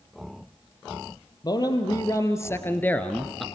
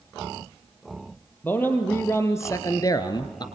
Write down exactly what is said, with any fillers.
Bonum rerum secundarum